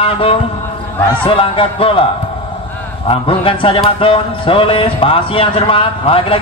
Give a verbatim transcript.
Lambung, Basel angkat bola, lambungkan saja Maton, Soleh, spasi yang cermat, lagi-lagi